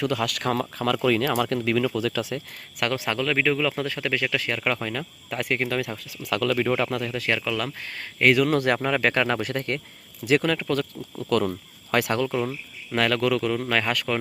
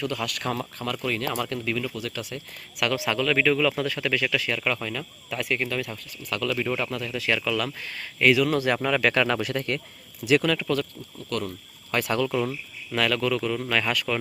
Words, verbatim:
শুধু হাঁস খামার করি না, আমার কিন্তু বিভিন্ন প্রজেক্ট আছে। ছাগল ছাগলের ভিডিওগুলো আপনাদের সাথে বেশি একটা শেয়ার করা হয় না, তো আজকে কিন্তু আমি ছাগলের ভিডিওটা আপনাদের সাথে শেয়ার করলাম এই জন্য যে আপনারা বেকার না বসে থেকে যে কোনো একটা প্রজেক্ট করুন, হয় ছাগল করুন, নয় গরু করুন, নয় হাঁস করুন।